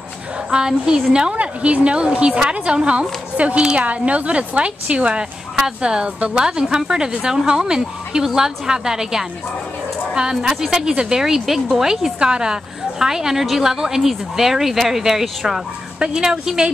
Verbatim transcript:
Um, he's known, he's know, he's had his own home, so he uh, knows what it's like to uh, have the, the love and comfort of his own home, and he would love to have that again. Um, as we said, he's a very big boy. He's got a high energy level, and he's very, very, very strong. But you know, he may